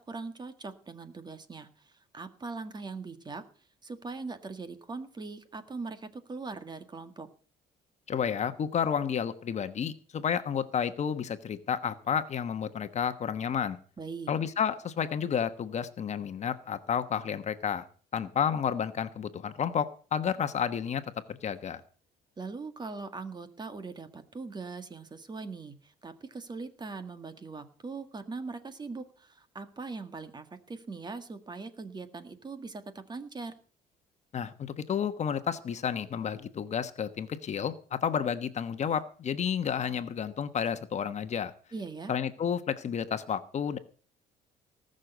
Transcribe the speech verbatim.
kurang cocok dengan tugasnya. Apa langkah yang bijak supaya nggak terjadi konflik atau mereka tuh keluar dari kelompok? Coba ya, buka ruang dialog pribadi supaya anggota itu bisa cerita apa yang membuat mereka kurang nyaman. Kalau Baik. bisa, sesuaikan juga tugas dengan minat atau keahlian mereka, tanpa mengorbankan kebutuhan kelompok agar rasa adilnya tetap terjaga. Lalu kalau anggota udah dapat tugas yang sesuai nih, tapi kesulitan membagi waktu karena mereka sibuk, apa yang paling efektif nih ya supaya kegiatan itu bisa tetap lancar? Nah, untuk itu komunitas bisa nih membagi tugas ke tim kecil atau berbagi tanggung jawab, jadi nggak hanya bergantung pada satu orang aja. Iya ya. Selain itu, fleksibilitas waktu